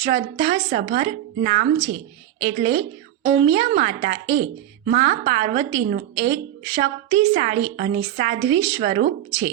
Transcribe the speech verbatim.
શ્રદ્ધાસભર નામ છે. એટલે ઉમિયા માતા એ મા પાર્વતીનું એક શક્તિશાળી અને સાધ્વી સ્વરૂપ છે.